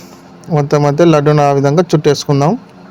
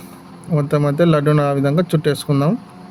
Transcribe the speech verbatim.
మొత్తం అయితే లడ్డూను ఆ విధంగా చుట్టేసుకుందాం.